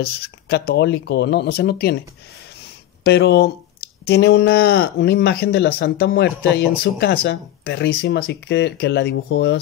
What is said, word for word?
es católico, no, no sé, no tiene. Pero tiene una, una imagen de la Santa Muerte ahí en su casa, perrísima, así que, que la dibujó